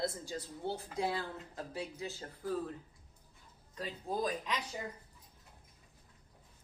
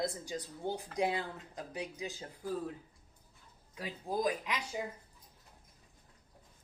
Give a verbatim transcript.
Doesn't just wolf down a big dish of food. Good boy, Asher.